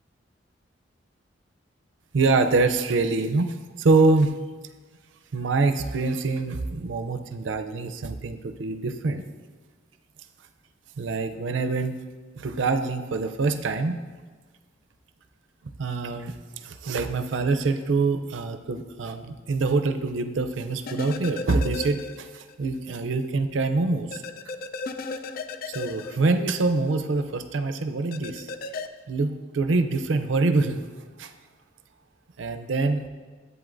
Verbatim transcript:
Yeah, that's really, you know. So, my experience in momos in Darjeeling is something totally different. Like when I went to Darjeeling for the first time, um, like my father said to, uh, to um, in the hotel to give the famous food out here. So they said you, uh, you can try momos. So when we saw momos for the first time, I said, "What is this? Look totally different, horrible." And then